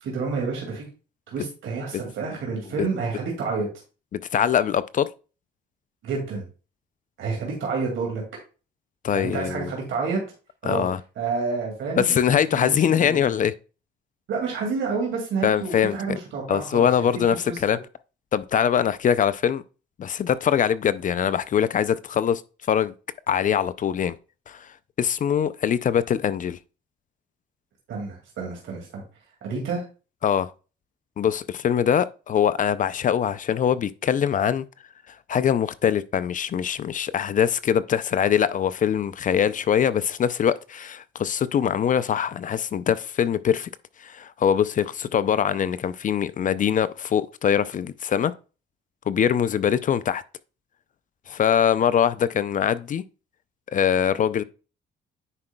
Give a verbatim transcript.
في دراما يا باشا، ده في بت تويست بت هيحصل في اخر بت الفيلم بت هيخليك تعيط. بتتعلق بالابطال؟ جدا. هيخليك تعيط بقول لك. يعني انت عايز حاجه طيب. تخليك تعيط. اه. اه. آه، بس فاهم. نهايته حزينة يعني ولا ايه؟ لا مش حزينه قوي، بس فاهم، نهايته فيها حاجه فهمت. مش متوقعه خلاص، هو انا خالص، يعني في برضو نفس بلوت تويست. الكلام. طب تعالى بقى انا احكي لك على فيلم، بس ده اتفرج عليه بجد يعني، انا بحكيه لك عايزك تخلص تتفرج عليه على طول يعني. اسمه أليتا باتل انجل. استنى استنى استنى استنى. اليتا. اه. بص الفيلم ده هو انا بعشقه عشان هو بيتكلم عن حاجة مختلفة، مش مش مش احداث كده بتحصل عادي، لا هو فيلم خيال شوية بس في نفس الوقت قصته معمولة صح. انا حاسس ان ده فيلم بيرفكت. هو بص، هي قصته عبارة عن ان كان في م- مدينة فوق طايرة في السماء، وبيرموا زبالتهم تحت. فمرة واحدة كان معدي آه، راجل